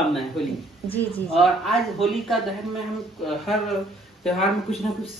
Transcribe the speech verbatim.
है होली जी जी। और आज होली का दहन में हम हर त्योहार में कुछ ना कुछ